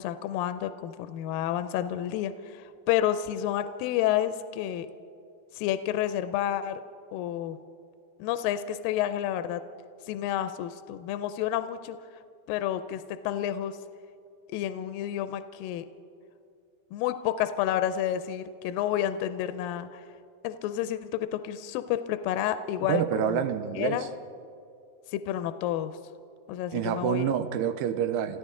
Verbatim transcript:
se va acomodando conforme va avanzando el día, pero sí son actividades que sí hay que reservar o no sé, es que este viaje la verdad sí me da susto, me emociona mucho, pero que esté tan lejos y en un idioma que muy pocas palabras sé decir, que no voy a entender nada, entonces siento que tengo que ir súper preparada, igual Bueno, pero hablan en era, inglés. sí, pero no todos, o sea, si En yo me Japón voy, no, creo que es verdad.